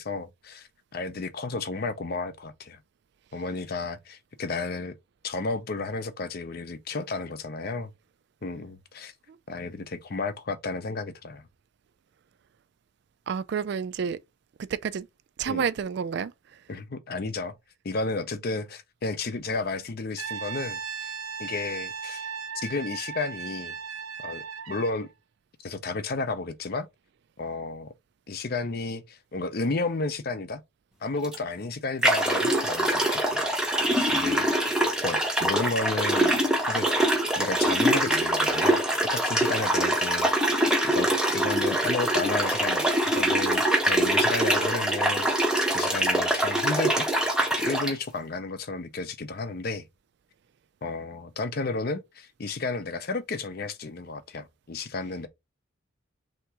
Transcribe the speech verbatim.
그래서 아이들이 커서 정말 고마워할 것 같아요. 어머니가 이렇게 나를 전업을 하면서까지 우리를 키웠다는 거잖아요. 음, 아이들이 되게 고마워할 것 같다는 생각이 들어요. 아, 그러면 이제 그때까지 참아야 음, 되는 건가요? 아니죠. 이거는 어쨌든 그냥 지금 제가 말씀드리고 싶은 거는 이게 지금 이 시간이 어, 물론 계속 답을 찾아가 보겠지만 어, 이 시간이 뭔가 의미 없는 시간이다. 아무것도 아닌 시간이다라고 생각하면 안 될 것 같아요. 이게 어, 모든 거는 사실 우리가 재밌는 게 있는 거잖아요. 똑같은 시간을 보내고 이거 이거는 아무것도 안 하는 시간이야. 이거는 그냥 있는 시간이라고 하면 그 시간이 참 힘들고 일 분 일 초가 안 가는 것처럼 느껴지기도 하는데 어, 또 한편으로는 이 시간을 내가 새롭게 정의할 수도 있는 것 같아요. 이 시간은